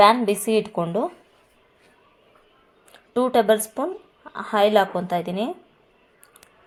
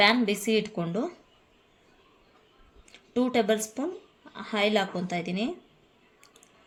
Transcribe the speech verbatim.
PAN ಬಿಸಿ ಇಟ್ಕೊಂಡು two table spoon oil ಹಾಕ್ಕೊತಾ ಇದ್ದೀನಿ.